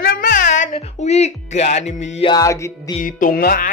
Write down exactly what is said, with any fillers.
naman, wika ni Miyagi dito nga